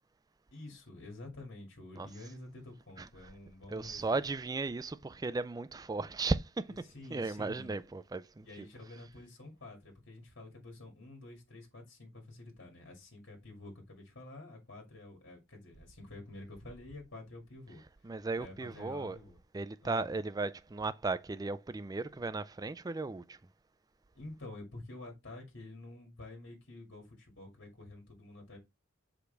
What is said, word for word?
Isso, exatamente. O Nossa, Giannis Antetokounmpo é um Eu bom só exemplo. adivinhei isso porque ele é muito forte. E Sim, eu imaginei, sim. pô, faz E aí sentido. joga na posição quatro, é porque a gente fala que é a posição um, dois, três, quatro, cinco para facilitar, né? A cinco é a pivô que eu acabei de falar, a quatro é, o, é quer dizer, a cinco foi a primeira que eu falei e a quatro é o pivô. Mas aí o É, a quatro é ala pivô, pivô. ele tá, Ah, ele vai tipo no ataque, ele é o primeiro que vai na frente ou ele é o último? então, é porque o ataque ele não vai meio que igual o futebol que vai correndo todo mundo atrás